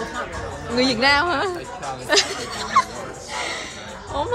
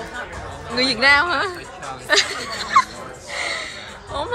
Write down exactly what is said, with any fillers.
Người Việt Nam hả?